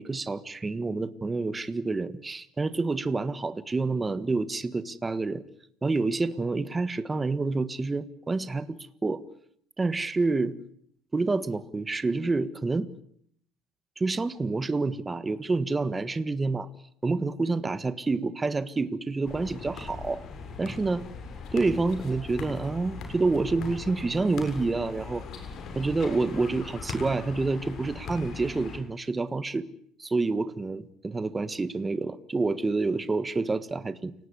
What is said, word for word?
一个小群，我们的朋友有十几个人，但是最后其实玩得好的只有那么六七个、七八个人。然后有一些朋友一开始刚来英国的时候，其实关系还不错，但是不知道怎么回事，就是可能就是相处模式的问题吧。有的时候你知道男生之间嘛，我们可能互相打一下屁股、拍一下屁股，就觉得关系比较好。但是呢，对方可能觉得啊，觉得我是不是性取向有问题啊？然后他觉得我我这个好奇怪，他觉得这不是他能接受的正常社交方式，所以我可能跟他的关系也就那个了。就我觉得有的时候社交起来还挺